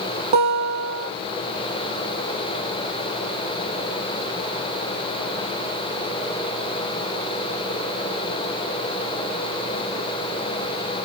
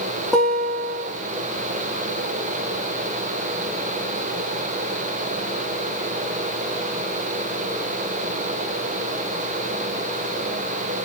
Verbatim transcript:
(no speech)